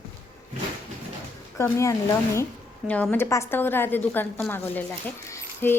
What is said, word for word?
कमी आणलं मी, म्हणजे पास्ता वगैरे आधी दुकानातून मागवलेलं आहे. हे